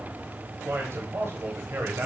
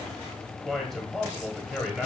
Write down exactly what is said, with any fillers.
Quite impossible to carry that.